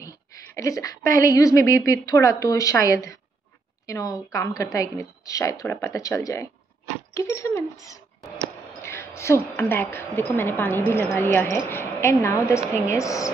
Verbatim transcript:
नहीं, एटलीस्ट पहले यूज़ में भी, भी थोड़ा तो शायद यू नो काम करता है कि नहीं, शायद थोड़ा पता चल जाए। Give it a minutes. So I am back. देखो मैंने पानी भी लगा लिया है। And now this thing is